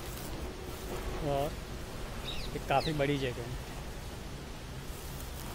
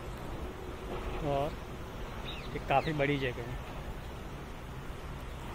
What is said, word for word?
और ये काफ़ी बड़ी जगह है।